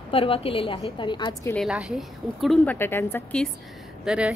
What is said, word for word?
परवा केलेले आहेत आणि आज केलेला आहे उकडून बटाट्यांचा किस। तर